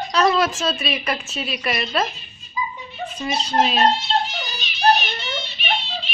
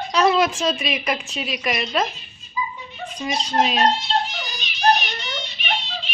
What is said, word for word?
А вот смотри, как чирикают, да? Смешные.